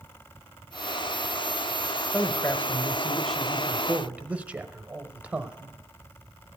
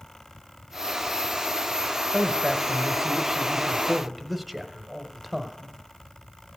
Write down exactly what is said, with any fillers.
That was perhaps when we see that she's looking forward to this chapter all the time.